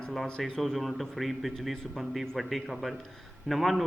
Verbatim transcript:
ਫੈਸਲਾ ਛੇ ਸੌ ਯੂਨਿਟ ਫ੍ਰੀ ਬਿਜਲੀ ਸੰਬੰਧੀ ਵੱਡੀ ਖਬਰ। ਨਵਾਂ